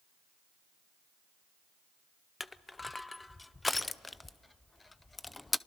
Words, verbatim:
(no speech)